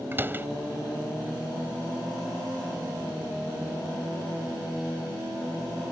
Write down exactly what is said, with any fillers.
(no speech)